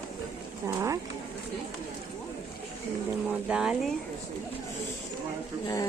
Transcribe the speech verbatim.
Так. Йдемо далі.